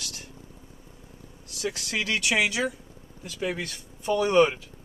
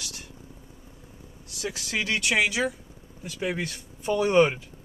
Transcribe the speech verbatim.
Six C D changer. This baby's fully loaded.